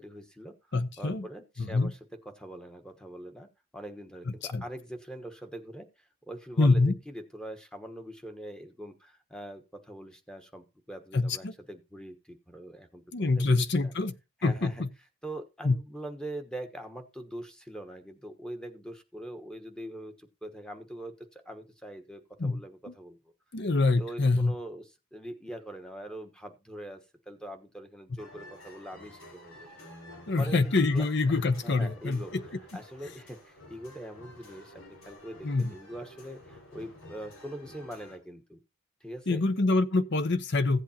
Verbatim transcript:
চাকরি হইছিল। আচ্ছা। হওয়ার পরে হু, সে হু। আমার সাথে কথা বলে না, কথা বলে না অনেকদিন ধরে। কিন্তু আচ্ছা। আরেক যে ফ্রেন্ড ওর সাথে ঘুরে, ওই ফি হু, বলে যে, হু। "কিরে তোরা সামান্য বিষয় নিয়ে এরকম আ কথা বলিস না। সম্পর্ক এতদিন আমরা আচ্ছা। একসাথে ঘুরি, তুই ঘর এখন তো চিন্তা করিস ইন্টারেস্টিং না।" তো। হ্যাঁ, হ্যাঁ, হ্যাঁ। তো আমি হুম। বললাম যে, "দেখ আমার তো দোষ ছিল না। কিন্তু ওই দেখ দোষ করেও ওই যদি এইভাবে চুপ করে থাকে, আমি তো হয়তো চা আমি তো চাই যে কথা হুম। বললে আমি কথা বলব। তো রাইট। ওই তো হ্যাঁ, হ্যাঁ। কোনো স রি ইয়া করে না। আরো ভাব ধরে আছে। তাহলে তো আমি তো আর এখানে জোর করে কথা বললে আমিই শেখর হয়ে যাবো।" পরে রাইট ইগো, দেখলাম ইগো কাজ করে। হ্যাঁ, ইগো। আরকি। আসলে ইগোটা এমন জিনিস আপনি খেয়াল করে হুম। দেখবেন, ইগো আসলে ওই আ কোন কিছুই মানে না কিন্তু। ঠিক আছে? ইগোর কিন্তু আবার কোন পজিটিভ সাইড ও